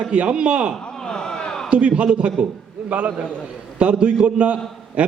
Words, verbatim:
আম্মা তুমি ভালো থাকো, তার দুই কন্যা